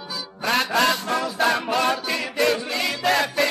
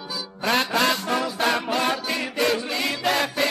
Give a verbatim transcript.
Pra das mãos da morte, Deus lhe defenda.